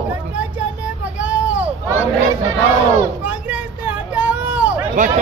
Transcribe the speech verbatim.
भ्रष्टाचार ने भगाओ, कांग्रेस हटाओ, कांग्रेस ने हटाओ।